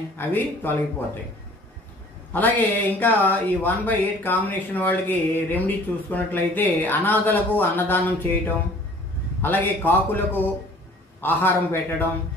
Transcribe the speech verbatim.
అవి తొలగిపోతాయి. అలాగే ఇంకా ఈ వన్ బై ఎయిట్ కాంబినేషన్ వాళ్ళకి రెమెడీ చూసుకున్నట్లయితే అనాథలకు అన్నదానం చేయటం, అలాగే కాకులకు ఆహారం పెట్టడం,